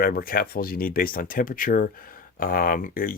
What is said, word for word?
number of capfuls you need based on temperature. Um,